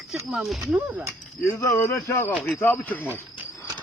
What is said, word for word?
Çıkmamış ne olur? Yılda öyle çağ kalk, hitabı çıkmaz.